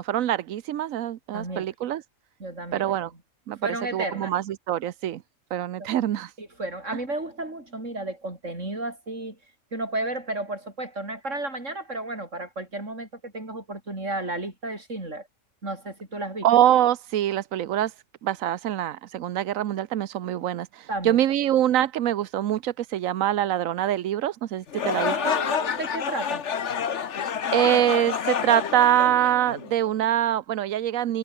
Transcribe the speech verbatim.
Fueron larguísimas esas esas También, películas, yo pero también. bueno, me Fueron parece que hubo como eternas. más historias, sí, fueron eternas. Sí fueron. A mí me gusta mucho, mira, de contenido así que uno puede ver, pero por supuesto, no es para en la mañana, pero bueno, para cualquier momento que tengas oportunidad. La lista de Schindler, no sé si tú la has visto. Oh, sí, las películas basadas en la Segunda Guerra Mundial también son muy buenas. Yo me También. vi una que me gustó mucho que se llama La ladrona de libros, no sé si te la viste. ¿De qué trata? Eh, se trata de una bueno, ella llega ni